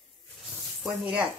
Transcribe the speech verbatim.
Pues mirad,